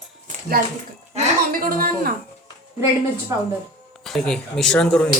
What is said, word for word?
लाल तिखट मम्मीकडून आण ना रेड मिरची पावडर. ठीक आहे मिश्रण करून घे.